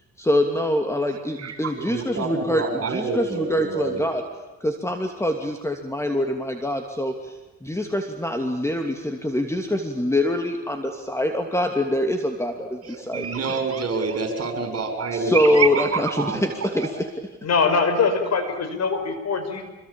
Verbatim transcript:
So no, uh, like it, it- Jesus Christ was regarded. Jesus Christ was regarded to as God, because Thomas called Jesus Christ my Lord and my God. So Jesus Christ is not literally sitting. Because if Jesus Christ is literally on the side of God, then there is a God that is beside him. No, Joey, that's talking about. So that contradicts. Like, no, no, it doesn't quite, because you know what? Before Jesus.